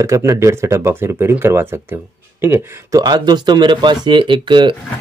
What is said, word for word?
करके अपना डेढ़ सेटअप बॉक्स रिपेयरिंग करवा सकते हो। ठीक है, तो आज दोस्तों मेरे पास ये एक